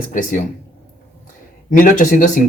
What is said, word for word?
expresión. mil ochocientos cincuenta